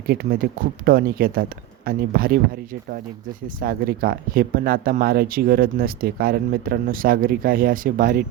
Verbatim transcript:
मार्केटमध्ये खूप टॉनिक येतात आणि भारी भारीचे टॉनिक जसे सागरिका हे पण आता मारायची गरज नसते, कारण मित्रांनो सागरिका हे असे भारी